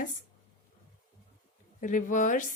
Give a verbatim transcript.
reverse